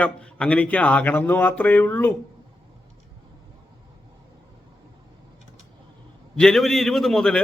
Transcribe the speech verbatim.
അങ്ങനെയൊക്കെ ആകണം എന്ന് മാത്രമേ ഉള്ളൂ. ജനുവരി ഇരുപത് മുതൽ